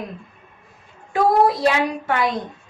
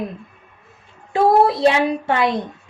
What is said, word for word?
two n pi